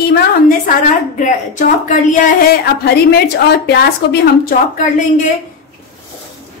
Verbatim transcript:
कीमा हमने सारा चॉप कर लिया है। अब हरी मिर्च और प्याज को भी हम चॉप कर लेंगे।